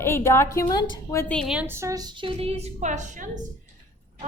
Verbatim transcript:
a document with the answers to these questions.